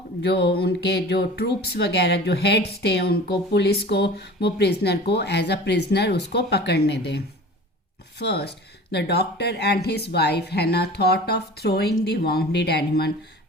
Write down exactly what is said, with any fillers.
जो उनके जो ट्रूप्स वगैरह जो हेड्स थे उनको, पुलिस को, वो प्रिजनर को एज अ प्रिजनर उसको पकड़ने दें. First, the doctor and his wife Hannah thought of throwing the wounded animal